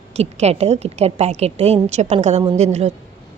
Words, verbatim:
Kit Kat Kit Kat packet చెప్పాను కదా ముందు ఇందులో